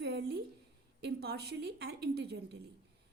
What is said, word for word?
fairly, impartially and intelligently.